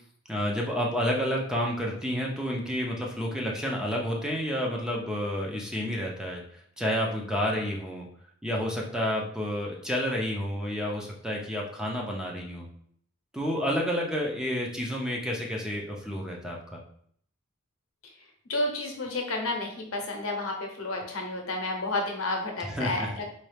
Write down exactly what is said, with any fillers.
अ, जब आप अलग-अलग काम करती हैं तो इनके मतलब फ्लो के लक्षण अलग होते हैं या मतलब ये सेम ही रहता है? चाहे आप गा रही हों या हो सकता है आप चल रही हों या हो सकता है कि आप खाना बना रही हों। तो अलग-अलग ये चीज़ों में कैसे-कैसे अ, फ्लो रहता है आपका? जो चीज़ मुझे करना नहीं पसंद है, वहाँ पे फ्लो अच्छा नहीं होता है, मैं बहुत दिमाग भटकता है। लग